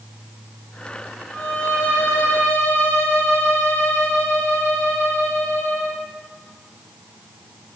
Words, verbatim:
(no speech)